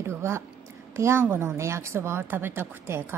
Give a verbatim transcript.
はペヤングのね焼きそばを食べたくて買